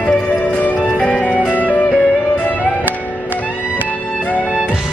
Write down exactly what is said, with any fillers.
(no speech)